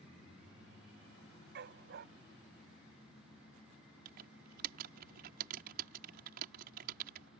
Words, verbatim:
(no speech)